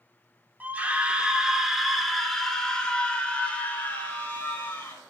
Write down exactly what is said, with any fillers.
(no speech)